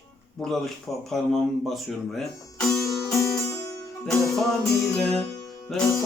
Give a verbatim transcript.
Buradaki parmağımı basıyorum buraya. Re, fa, mi, re, re, fa.